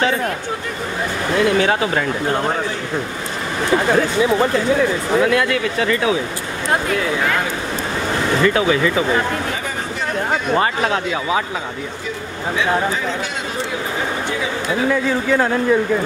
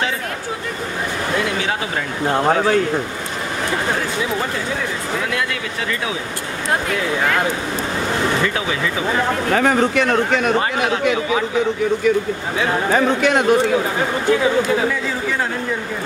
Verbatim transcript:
नहीं नहीं मेरा तो ब्रांड है हमारा भाई रेसले मोमेंट टेंशन ले रेसले नहीं आज ये पिक्चर हिट हो गई यार हिट हो गई हिट हो गई मैम मैम रुकिए ना रुकिए ना वाट लगा दिया वाट रुकिए रुकिए रुकिए मैम रुकिए ना दो सेकंड जी रुकिए ना आनंद जी रुकिए